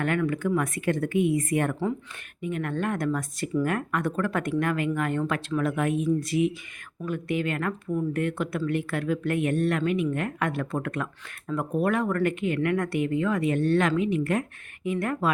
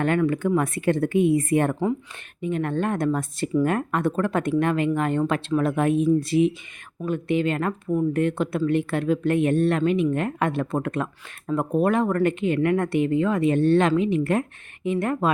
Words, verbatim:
அதனால் நம்மளுக்கு மசிக்கிறதுக்கு ஈஸியாக இருக்கும். நீங்கள் நல்லா அதை மசிச்சுக்குங்க. அது கூட பார்த்திங்கன்னா வெங்காயம், பச்சை மிளகாய், இஞ்சி, உங்களுக்கு தேவையான பூண்டு, கொத்தமல்லி, கருவேப்பிலை எல்லாமே நீங்கள் அதில் போட்டுக்கலாம். நம்ம கோலா உருண்டைக்கு என்னென்ன தேவையோ அது எல்லாமே நீங்கள் இந்த